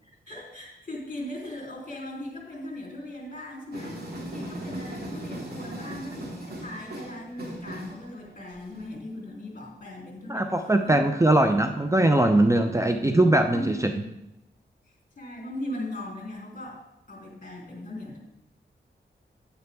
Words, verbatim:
คือกินก็คือโอเคบางทีก็เป็นข้าวเหนียวทุเรียนบ้างใช่ไหมที่ก็เป็นอะไรทุเรียนกวนบ้างคล้ายๆในร้านมีการเขาก็จะไปแปลงใช่ไหมเห็นที่คุณโทนี่บอกแปลงเป็นทุเรียนพอเป็นแปลงคืออร่อยนะมันก็ยังอร่อยเหมือนเดิมแต่อีกรูปแบบหนึ่งเฉยๆใช่บางทีมันงอมแล้วไงเขาก็เอาไปแปลงเป็นข้าวเหนียว